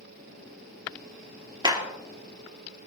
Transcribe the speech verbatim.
(no speech)